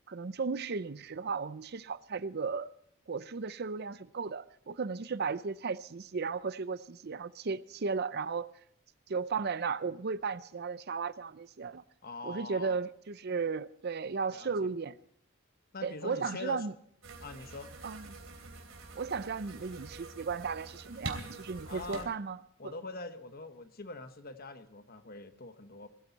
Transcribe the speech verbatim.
可能中式饮食的话，我们吃炒菜这个果蔬的摄入量是不够的，我可能就是把一些菜洗洗，然后和水果洗洗，然后切切了，然后就放在那儿，我不会拌其他的沙拉酱这些了。我是觉哦，得就是对要摄入了解。一点。对，那比如说我你切的是想知道你啊，你说啊，我想知道你的饮食习惯大概是什么样的，就是你会做饭啊，吗？我都会在，我都我基本上是在家里做饭，会做很多。